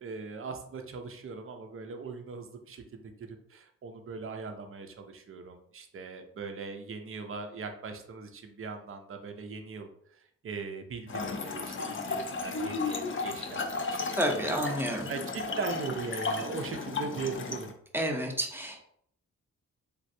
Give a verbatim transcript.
Eee, aslında çalışıyorum ama böyle oyuna hızlı bir şekilde girip onu böyle ayarlamaya çalışıyorum. İşte, böyle yeni yıla yaklaştığımız için bir yandan da böyle yeni yıl, eee, bildirimleri, işte, indirimler, yeni yeni geç gelmiş. Tabii, anlıyorum. Ya, cidden yoruyor yani, o şekilde diyebilirim. Evet.